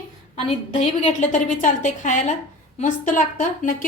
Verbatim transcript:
आणि दही बी घेतलं तरी बी चालते खायला, मस्त लागतं. नक्की